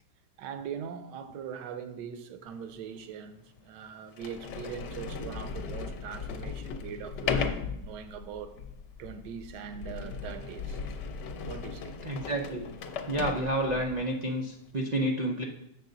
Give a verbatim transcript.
And you know, after having these conversations, uh, we experiences one of the most transformation period of life, knowing about twenties and uh, thirties. What do you say? Exactly. Yeah, we have learned many things which we need to implement.